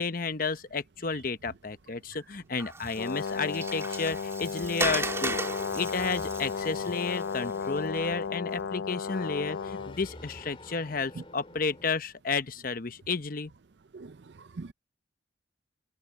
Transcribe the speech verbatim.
handles actual data packets, and I M S architecture is layered too. It has access layer, control layer, and application layer. This structure helps operators add service easily.